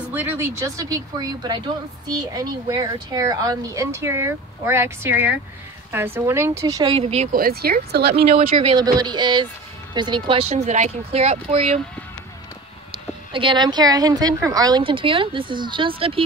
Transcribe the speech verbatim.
Literally just a peek for you, but I don't see any wear or tear on the interior or exterior. Uh, so wanting to show you the vehicle is here. So let me know what your availability is. If there's any questions that I can clear up for you. Again, I'm Kara Hinton from Arlington Toyota. This is just a peek